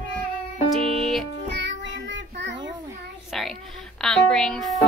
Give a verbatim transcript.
D. Sorry. Um, bring